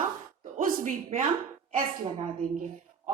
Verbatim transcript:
तो उस बीट में हम एस लगा देंगे